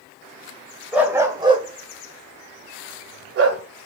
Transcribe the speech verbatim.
(no speech)